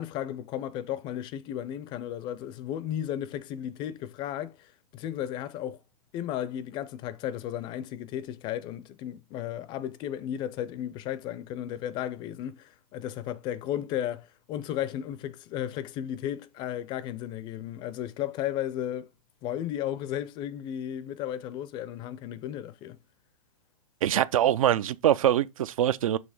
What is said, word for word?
Anfrage bekommen, ob er doch mal eine Schicht übernehmen kann oder so. Also es wurde nie seine Flexibilität gefragt, beziehungsweise er hatte auch immer den ganzen Tag Zeit, das war seine einzige Tätigkeit und dem äh, Arbeitgeber in jeder Zeit irgendwie Bescheid sagen können und er wäre da gewesen. Äh, deshalb hat der Grund der unzureichenden Unflex äh, Flexibilität äh, gar keinen Sinn ergeben. Also ich glaube, teilweise wollen die auch selbst irgendwie Mitarbeiter loswerden und haben keine Gründe dafür. Ich hatte auch mal ein super verrücktes Vorstellung